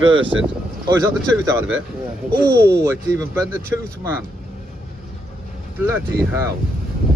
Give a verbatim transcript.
Versing. Oh, is that the tooth out of it? Yeah. Oh, it's even bent the tooth, man. Bloody hell.